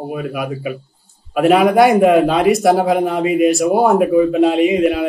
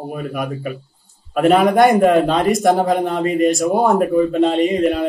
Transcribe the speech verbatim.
ஒவ்வொரு தாதுக்கள். அதனாலதான் இந்த நாரி ஸ்தனபர நாபி தேசமும் அந்த கொழுப்பினாலேயும் இதனால